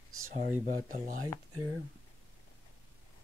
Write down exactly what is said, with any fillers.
Sorry about the light there.